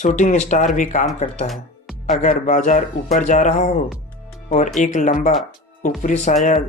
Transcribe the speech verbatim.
Shooting star भी काम करता है। अगर बाजार ऊपर जा रहा हो और एक लंबा ऊपरी साया